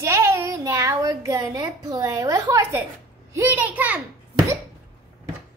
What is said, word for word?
Today, now we're gonna play with horses. Here they come. Zip.